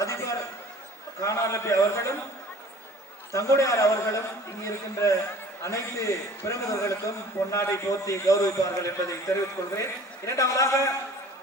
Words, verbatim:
அதிபர் கானாலப்பி அவர்களும் தங்குடையார் அவர்களும் இங்கு இருக்கின்ற அனைத்து பிரமுகர்களுக்கும் பொன்னாடை போர்த்தி கௌரவிப்பார்கள் என்பதை தெரிவித்துக் கொள்கிறேன். இரண்டாவதாக